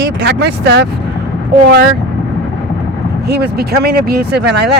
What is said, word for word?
pack my stuff, or he was becoming abusive and I left.